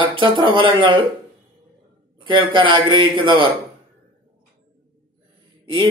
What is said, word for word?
നക്ഷത്രഫലങ്ങൾ കേൾക്കാൻ ആഗ്രഹിക്കുന്നവർ